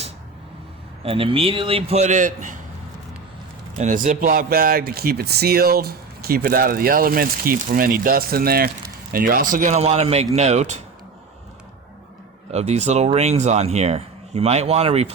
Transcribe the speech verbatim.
and immediately put it in a Ziploc bag to keep it sealed, keep it out of the elements, keep from any dust in there. And you're also going to want to make note of these little rings on here. You might want to replace